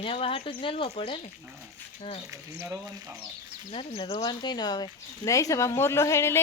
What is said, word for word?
એના વાહાટું જ મેલવો પડે ને. હા, નર ને રોવાનું કઈ ન આવે. લઈ સવા મોરલો હેણે